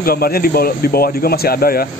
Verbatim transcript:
Gambarnya di bawah, di bawah juga masih ada ya.